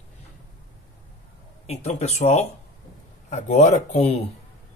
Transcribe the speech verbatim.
Então, pessoal, agora com